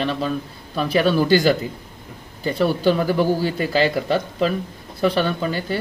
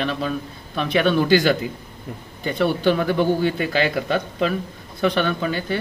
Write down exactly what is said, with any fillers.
त्यांना पण आमची आता नोटीस जातील, त्याच्या उत्तरमध्ये बघू की ते काय करतात, पण सर्वसाधारणपणे ते